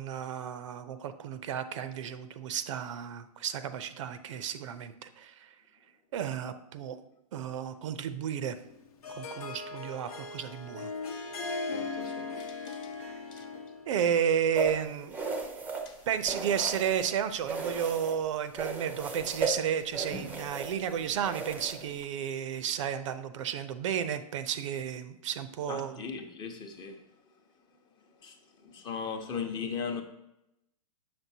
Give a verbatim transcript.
con qualcuno che ha che ha invece avuto questa questa capacità e che sicuramente, ehm, può, uhm, contribuire con con lo studio a qualcosa di buono. Certo, sì. Ehm, pensi di essere se non so, non voglio entrare nel merito, ma pensi di essere cioè sei in in linea con gli esami? Pensi che stai andando procedendo bene? Pensi che sia un Ma po' sì, sì, sì, sì. Sono, sono in linea, no-